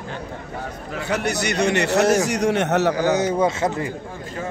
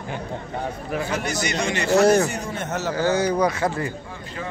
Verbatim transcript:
خلي يزيدوني خلي يزيدوني حلق. ايوا خلي